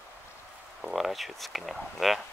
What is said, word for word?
поворачивается к ним, да.